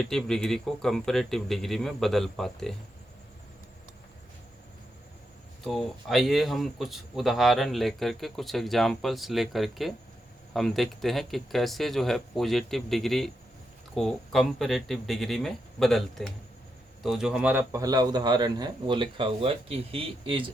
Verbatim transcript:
Relative degree को comparative degree में बदल पाते हैं। तो आइए हम कुछ उदाहरण लेकर के, कुछ एग्जाम्पल्स लेकर के हम देखते हैं कि कैसे जो है पॉजिटिव डिग्री को कंपैरेटिव डिग्री में बदलते हैं। तो जो हमारा पहला उदाहरण है वो लिखा हुआ है कि ही इज